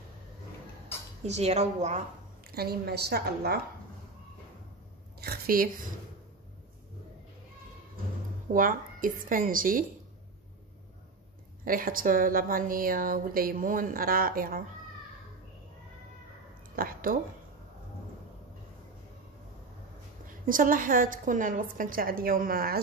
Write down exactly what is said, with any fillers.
يجي روعة يعني ما شاء الله، خفيف وإسفنجي، ريحة لافانيا والليمون رائعة. لاحظوا ان شاء الله تكون الوصفه نتاع اليوم